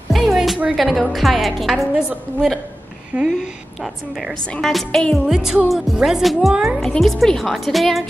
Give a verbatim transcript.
Anyways, we're gonna go kayaking at a little, hmm, that's embarrassing. At a little reservoir. I think it's pretty hot today actually.